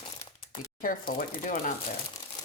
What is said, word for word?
Be careful what you're doing out there.